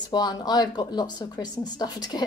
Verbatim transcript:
One, I've got lots of Christmas stuff to get